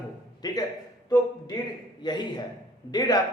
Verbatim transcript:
हो, ठीक है। तो डिड यही है, डिड